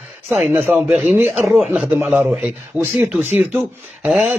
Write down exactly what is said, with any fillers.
صاي الناس راهم باغيني نروح نخدم على روحي وسيرتو سيرتو.